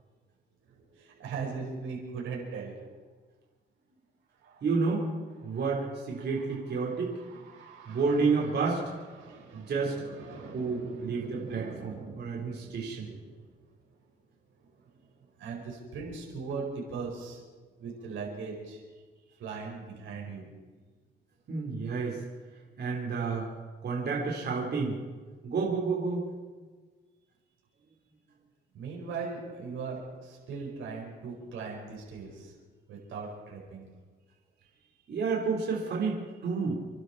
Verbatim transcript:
As if we couldn't tell. You know what secretly chaotic? Boarding a bus just who leave the platform or I mean station. And the sprints toward the bus with the luggage flying behind you. Hmm, yes, and the conductor shouting, "Go, go, go, go!" Meanwhile, you are still trying to climb the stairs without tripping. Airports are funny too.